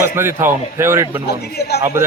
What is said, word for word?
નથી થવાનું, ફેવરિટ બનવાનું. આ બધા